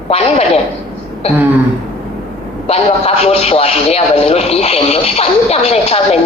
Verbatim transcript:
ฝันแบบเนี้ยฝันว่าขับรถฟอร์ดแล้วแบบนี้รถสีส้มฝันจำได้ครับเลย